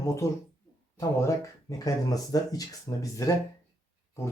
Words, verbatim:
Motor tam olarak mekanizması da iç kısmında bizlere